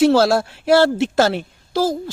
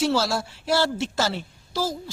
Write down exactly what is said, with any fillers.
acting वाला या दिखता नहीं, तो